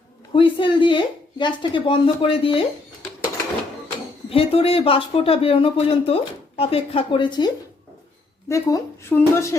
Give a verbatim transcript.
Whistle দিয়ে গ্যাসটাকে বন্ধ করে দিয়ে ভেতরে বাষ্পটা বেরোনো পর্যন্ত অপেক্ষা করেছি। দেখুন সুন্দর